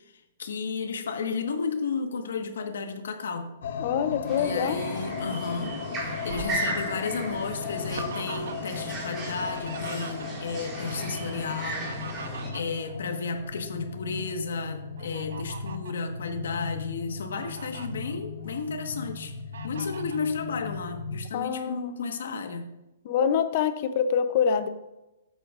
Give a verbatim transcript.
que eles, fa- eles lidam muito com o controle de qualidade do cacau. Olha, que E legal. aí, aham, eles recebem várias amostras, aí tem teste de qualidade, tem é, teste sensorial, para ver a questão de pureza, é, textura, qualidade. São vários testes bem, bem interessantes. Muitos amigos meus trabalham lá, justamente com, Ah, com essa área. vou anotar aqui para procurar.